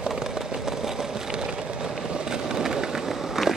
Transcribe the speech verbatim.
(no speech)